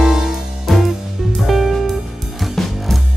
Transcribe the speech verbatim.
(no speech)